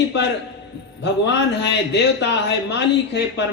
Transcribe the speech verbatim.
पर भगवान है, देवता है, मालिक है, पर